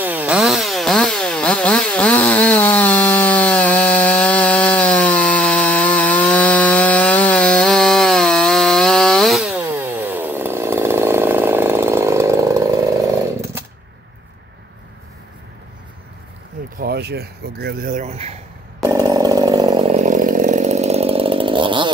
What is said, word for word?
Let me pause you, go grab the other one.